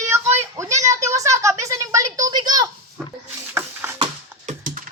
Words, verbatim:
Ako'y, unya na tiwasa ka, bisa ning balik tubig oh.